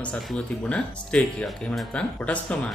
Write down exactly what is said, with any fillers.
සතුව තිබුණ ස්ටේක් එකක්. එහෙම නැත්නම් කොටස් ප්‍රමාණය